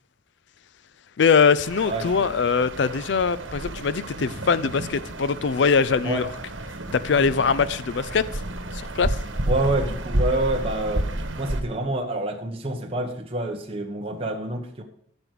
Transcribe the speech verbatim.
Mais euh, sinon, Ouais. toi, euh, t'as déjà, par exemple, tu m'as dit que t'étais fan de basket pendant ton voyage à New Ouais. York. T'as pu aller voir un match de basket sur place? Ouais, ouais, du coup, ouais, ouais, bah, moi c'était vraiment. Alors la condition, c'est pareil, parce que tu vois, c'est mon grand-père et mon oncle qui ont